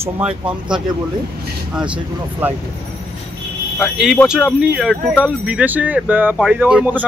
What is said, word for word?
সময় কম থাকে বলে সেগুলো ফ্লাইটে। এই বছর আপনি টোটাল বিদেশে পাড়ি দেওয়ার মতো